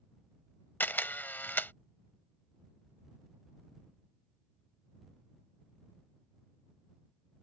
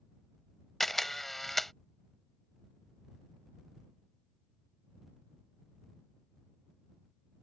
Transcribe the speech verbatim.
(no speech)